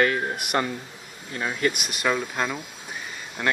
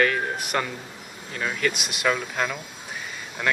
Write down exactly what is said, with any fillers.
The sun, you know, hits the solar panel, and that